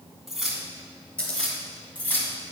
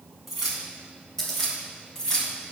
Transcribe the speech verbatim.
(no speech)